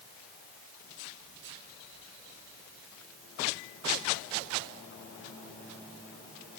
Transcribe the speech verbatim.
(no speech)